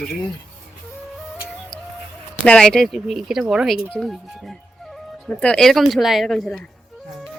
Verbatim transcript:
দাঁড়া, এটা এটা বড় হয়ে গেছে তো, এরকম ঝোলা এরকম ঝোলা